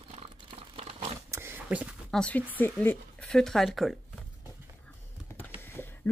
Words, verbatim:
Oui, ensuite, c'est les feutres à alcool.